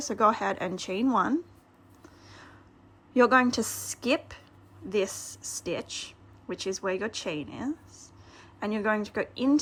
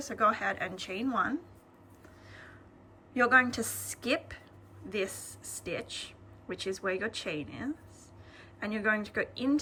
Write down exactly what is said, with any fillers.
So go ahead and chain one. You're going to skip this stitch, which is where your chain is, and you're going to go into